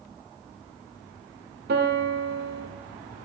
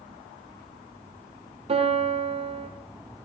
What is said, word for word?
(no speech)